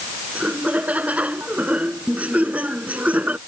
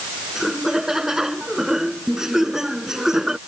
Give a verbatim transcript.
(no speech)